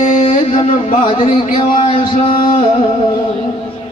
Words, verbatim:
ધન બાજરી કહેવાય છે.